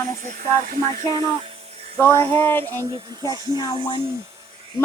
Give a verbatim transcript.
And subscribe to my channel. Go ahead and you can catch me on when